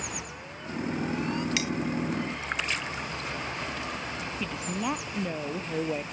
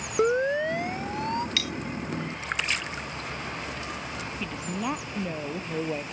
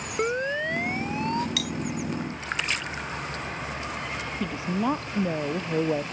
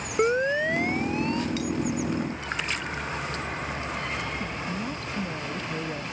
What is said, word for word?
She does not know her way